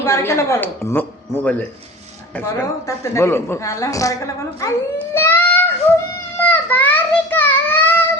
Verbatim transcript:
বারাকাল্লাহ বলো মোবাইলে বলো তাতে বলো আল্লাহ বারাকাল্লাহ বলো আল্লাহুম্মা বারিক